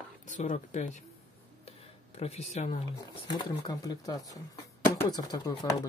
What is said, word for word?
сорок пять профессиональный. Смотрим комплектацию. Находится в такой коробочке.